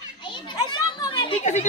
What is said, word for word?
Ayun,